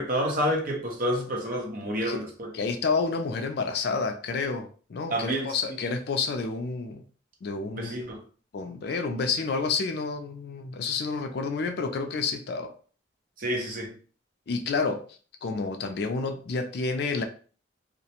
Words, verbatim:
espectador sabe que pues todas esas personas murieron Sí, que ahí después. estaba una mujer embarazada, creo, ¿no? Que era También esposa, que sí, era esposa de un, de un vecino. bombero, un vecino, algo así, ¿no? Eso sí no lo recuerdo muy bien, pero creo que sí estaba. Sí, sí, sí. Y claro, como también uno ya tiene la